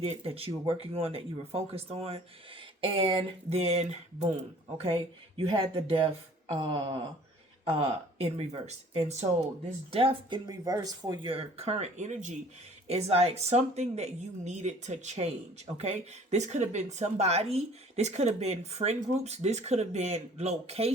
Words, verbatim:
did, that you were working on, that you were focused on. And then boom, okay, you had the death uh, uh, in reverse. And so this death in reverse for your current energy is like something that you needed to change, okay? This could have been somebody. This could have been friend groups. This could have been location.